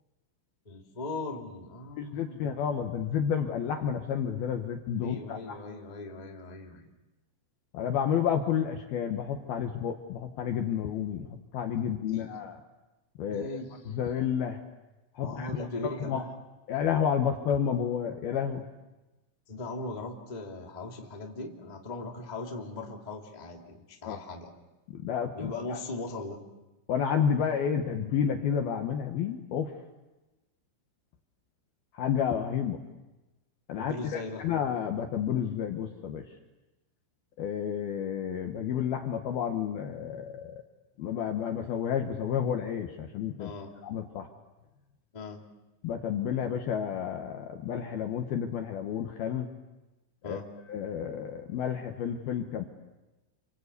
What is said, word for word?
في الفرن الزيت اه. فيها غلط، الزيت ده بيبقى اللحمه نفسها منزله الزيت، الدهون ايوه بتاع ايوه اللحمه. ايوه ايوه ايوه ايوه ايوه. انا بعمله بقى بكل الاشكال، بحط عليه سجق، بحط عليه جبنه رومي، بحط عليه جبنه ايه آه، ايه موتزاريلا، بحط اه، عليه ده بتعملي بسطرمه. كمان؟ يا لهوي على البسطرمه جواه، يا لهوي. تصدق عمري ما جربت حواوشي بالحاجات دي. انا طول عمري باكل حواوشي من بره، الحواوشي عادي مش فيها اه حاجه. ده أقسم- يبقى نص بصل ده. وانا عندي بقى ايه تتبيله كده بعملها بيه، اوف، حاجه رهيبه. انا عندي تتبيله ازاي بقى؟ انا بتبله ازاي، بص يا باشا. إيه، بجيب اللحمه طبعا، آه، ما ب- ما بسويهاش، بسويها جوه العيش عشان اه تتعمل صح. اه بتبلها يا باشا، ملح ليمون، سنه ملح ليمون، خل، آه، اه آه، ملح فلفل كمون،